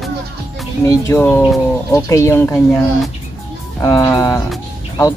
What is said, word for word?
medyo okay yung kanyang uh, out